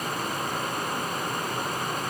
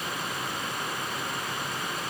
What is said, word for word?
(no speech)